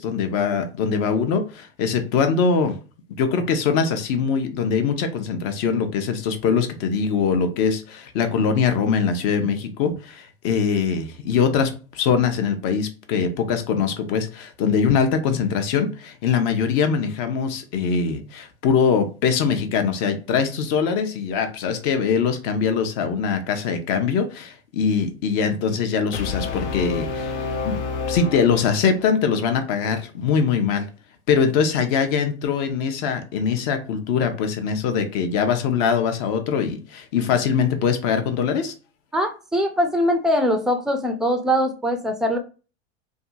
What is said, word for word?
donde va, donde va uno, exceptuando, yo creo que zonas así muy, donde hay mucha concentración, lo que es estos pueblos que te digo, lo que es la colonia Roma en la Ciudad de México, eh, y otras zonas en el país que pocas conozco, pues, donde hay una alta concentración, en la mayoría manejamos eh, puro peso mexicano, o sea, traes tus dólares y ya, pues, ¿sabes qué? Velos, cámbialos a una casa de cambio y, y ya entonces ya los usas, porque si te los aceptan, te los van a pagar muy, muy mal. Pero entonces allá ya entró en esa, en esa cultura, pues en eso de que ya vas a un lado, vas a otro y, y fácilmente puedes pagar con dólares. Ah, sí, fácilmente en los Oxxos, en todos lados puedes hacerlo.